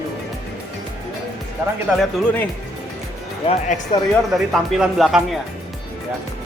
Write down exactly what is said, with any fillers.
Sekarang kita lihat dulu nih ya eksterior dari tampilan belakangnya. Ya,